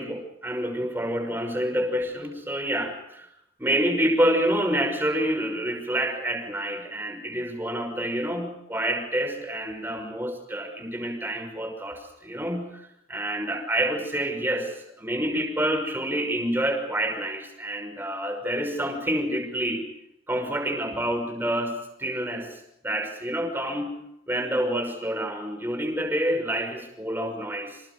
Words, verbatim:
I'm looking forward to answering the question. So yeah, many people you know naturally re- reflect at night, and it is one of the you know quietest and the most uh, intimate time for thoughts. You know, and I would say yes. Many people truly enjoy quiet nights, and uh, there is something deeply comforting about the stillness that's you know come when the world slow down. During the day, life is full of noise,